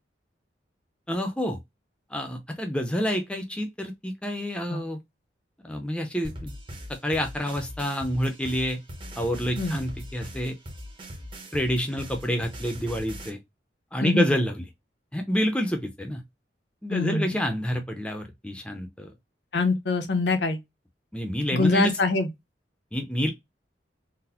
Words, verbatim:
अ, हो. अ, आता गझल ऐकायची तर ती काय अ, हां. अ, म्हणजे अशी सकाळी अकरा वाजता अंघोळ केली आहे, आवरलंय हं. छानपैकी असे ट्रेडिशनल कपडे घातलेत दिवाळीचे आणि गझल लावली. हे बिलकुल चुकीचं आहे ना. गझल हं. कशी अंधार पडल्यावरती शांत. शांत संध्याकाळी. म्हणजे मी गुलजार लेमनच साहेब. मी मी